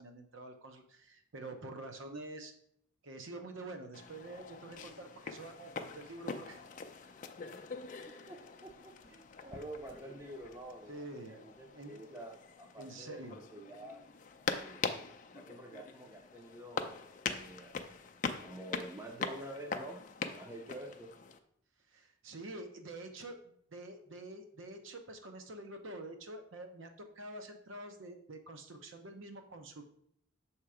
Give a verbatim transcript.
me han entrado al cónsul, pero por razones que he sido muy de bueno. Después de yo tengo que contar porque eso va a el libro. Algo para el libro, ¿no? Sí, en, la, en serio. Aquí porque has tenido como más de una vez, ¿no? ¿Has hecho esto? Sí, de hecho, de, de, de hecho, pues con esto le digo todo. De hecho, eh, me ha tocado hacer trabajos de, de construcción del mismo cónsul.